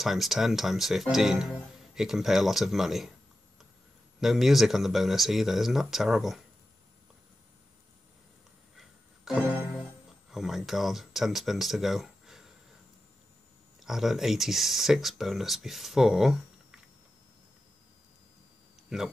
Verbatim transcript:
times ten, times fifteen, he can pay a lot of money. No music on the bonus either, isn't that terrible? Come. Oh my god, ten spins to go. I had an eighty-six bonus before. Nope.